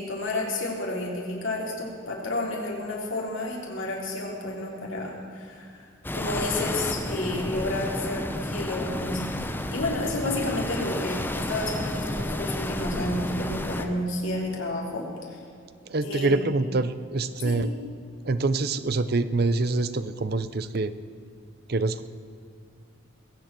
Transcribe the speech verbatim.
tomar acción, pero identificar estos patrones de alguna forma y tomar acción, pues, ¿no? Para, como dices, eh, lograr ser recogido. Y bueno, eso es básicamente lo que he estado haciendo en estos últimos años en la universidad de trabajo. Eh, te quería preguntar, este, sí. Entonces, o sea, te, me decías esto que cómo sentías que, que eras